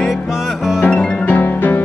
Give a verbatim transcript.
(no speech)